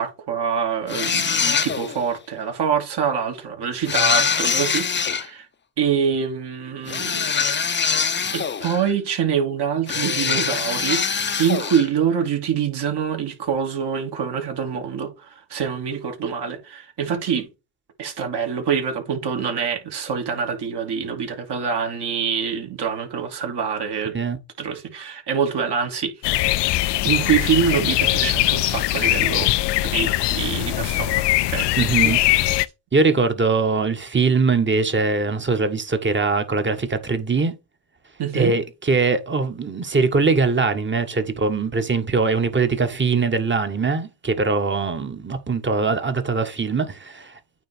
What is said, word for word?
acqua, eh, tipo forte ha la forza, l'altro la velocità, così. E, mm, e poi ce n'è un altro di dinosauri in cui loro riutilizzano il coso in cui avevano creato il mondo, se non mi ricordo male. E infatti è strabello, poi ripeto appunto non è solita narrativa di Nobita che fa danni, Doraemon che lo va a salvare, Sì. tutte le cose. È molto bella, anzi in quei film Nobita cresce anche un sacco a livello di, di, di persona. Cioè, Mhm. Io ricordo il film invece, non so se l'ha visto, che era con la grafica tre D mhm, e che oh, si ricollega all'anime, cioè tipo per esempio è un'ipotetica fine dell'anime, che però appunto a- adattata a film,